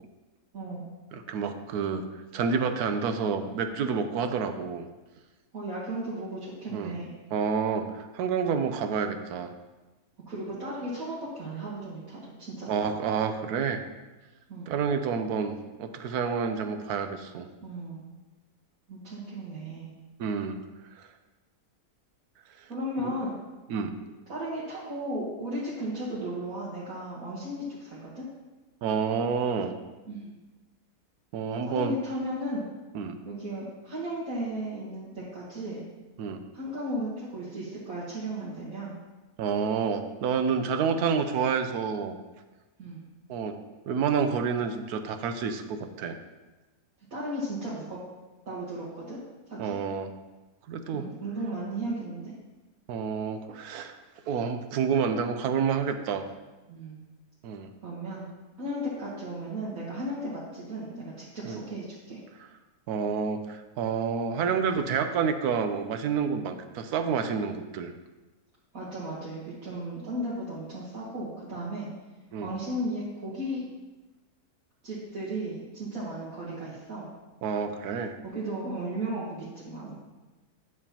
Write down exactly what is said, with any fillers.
어, 이렇게 막 그 잔디밭에 앉아서 맥주도 먹고 하더라고. 어, 야경도 보고 응. 좋겠네. 어, 한강도 한번 가봐야겠다. 어, 그리고 따릉이 천 원밖에 안 해, 하루 종일 타도. 진짜 아, 싸. 아, 그래? 응, 따릉이도 한번 어떻게 사용하는지 한번 봐야겠어. 응, 괜찮겠네. 음, 그러면 음. 따릉이 타고 우리 집 근처도 놀러 와. 내가 왕십리 쪽 살거든? 어, 응. 어, 따릉이 한번, 타면은 음, 여기 한양대 있는 데까지 음. 한강으로 쭉 올 수 있을 거야, 촬영만 되면. 어, 나는 자전거 타는 거 좋아해서, 응. 어, 웬만한 거리는 진짜 다 갈 수 있을 것 같아. 따릉이 진짜 무겁다고 들었거든? 타기? 어, 응, 그래도, 운동 많이 해야겠는데? 어, 어, 궁금한데 한번 가볼만 하겠다. 응. 음, 그러면 한양대까지 오면은 내가 한양대 맛집은 내가 직접 음. 소개해 줄게. 어, 어, 한양대도 대학 가니까 뭐 맛있는 곳 많겠다. 싸고 맛있는 곳들. 맞아, 맞아. 여기 좀 딴 데보다 엄청 싸고, 그 다음에 음, 왕십리에 고깃집들이 진짜 많은 거리가 있어. 어, 그래. 거기도 어, 유명한 고깃집 많아.